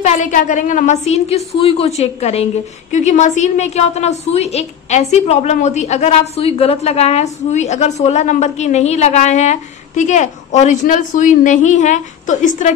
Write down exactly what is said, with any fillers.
पहले क्या करेंगे ना, मशीन की सुई को चेक करेंगे, क्योंकि मशीन में क्या होता है ना, सुई एक ऐसी प्रॉब्लम होती है, अगर आप सुई गलत लगाए हैं, सुई अगर सोलह नंबर की नहीं लगाए हैं, ठीक है, ओरिजिनल सुई नहीं है, तो इस तरह